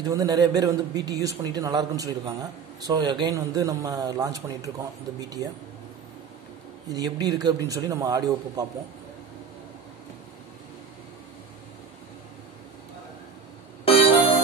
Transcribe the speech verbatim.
இது வந்து நிறைய பேர் வந்து பிடி யூஸ் பண்ணிட்டு நல்லா இருக்குன்னு சொல்லியிருக்காங்க. ஸோ அகைன் வந்து நம்ம லான்ச் பண்ணிட்டு இருக்கோம் இந்த பிடியை. இது எப்படி இருக்கு அப்படின்னு சொல்லி நம்ம ஆடியோ இப்போ பார்ப்போம்.